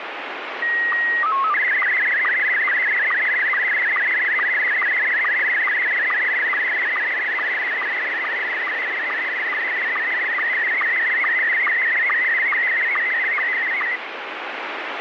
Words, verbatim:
(no speech)